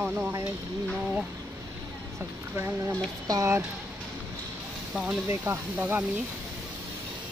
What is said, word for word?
ano आहे no सगळ्यांना नमस्कार. भावंडे का बघा मी